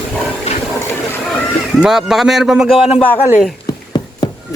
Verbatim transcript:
Ba baka meron pa magawa ng bakal eh.